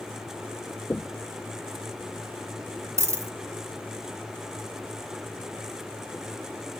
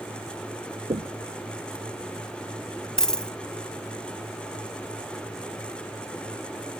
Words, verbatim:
(no speech)